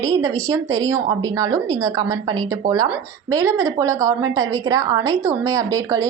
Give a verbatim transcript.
இந்த விஷயம் தெரியும் அப்படின்னாலும் நீங்கள் கமெண்ட் பண்ணிட்டு போகலாம். மேலும் இது போல் கவர்மெண்ட் அறிவிக்கிற அனைத்து உண்மை அப்டேட்களையும்